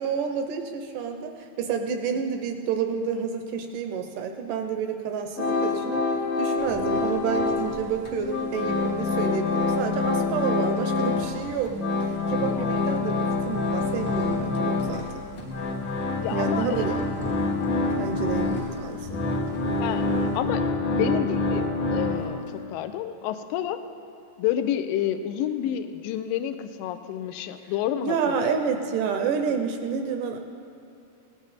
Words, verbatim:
olmadığı için şu anda mesela bir, benim de bir dolabımda hazır keşkeğim olsaydı ben de böyle kararsızlıklar içine düşmezdim. Ama ben gidince bakıyorum en yemeğini söyleyebilirim. Sadece aspava var. Başka bir şey yok. Kebap yemekten de bıktım. Ben sevmiyorum ben kebap zaten. Ya yani ama daha böyle tencere yemek tarzı. Ha, ama benim bildiğim e, çok pardon aspava böyle bir e, uzun bir cümlenin kısaltılmışı. Doğru mu Ya hatırlıyorum? evet ya öyleymiş mi ne diyorlar?